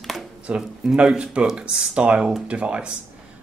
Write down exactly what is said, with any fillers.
sort of notebook style device.